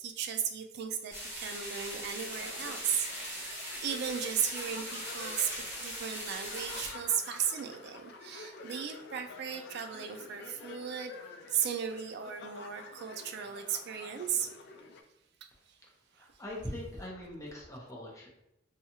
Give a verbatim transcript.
teaches you things that you can learn anywhere else. Even just hearing people speak different language feels fascinating. Do you prefer traveling for food, scenery, or more cultural experience? I think I'm a mix of all three.